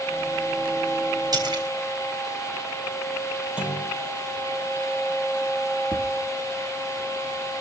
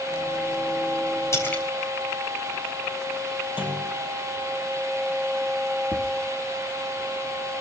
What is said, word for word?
(no speech)